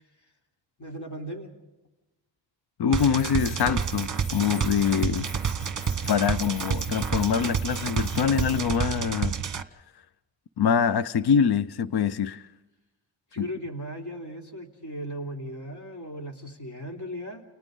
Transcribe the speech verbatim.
desde la pandemia. Hubo como ese salto, como de, para como transformar las clases virtuales en algo más, más asequible, se puede decir. Yo creo que más allá de eso es que la humanidad o la sociedad en realidad